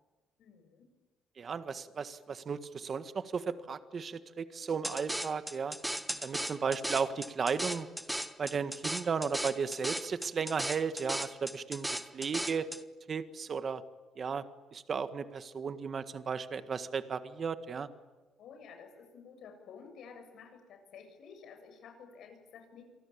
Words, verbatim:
Mhm. Ja, und was was was nutzt du sonst noch so für praktische Tricks so im Alltag, ja, damit zum Beispiel auch die Kleidung bei deinen Kindern oder bei dir selbst jetzt länger hält, ja? Hast du da bestimmte Pflegetipps oder, ja, bist du auch 'ne Person, die mal zum Beispiel etwas repariert, ja? Oh ja, das ist 'n guter Punkt. Ja, das mache ich tatsächlich. Also, ich habe jetzt ehrlich gesagt ni